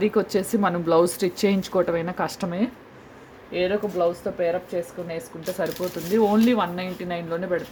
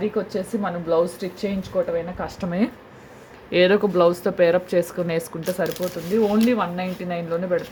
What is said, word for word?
దీనికి వచ్చేసి మనం బ్లౌజ్ స్టిచ్ చేయించుకోవటమైనా కష్టమే, ఏదో ఒక బ్లౌజ్తో పేరప్ చేసుకుని వేసుకుంటే సరిపోతుంది. ఓన్లీ వన్ నైంటీ నైన్లోనే పెడుతుంది.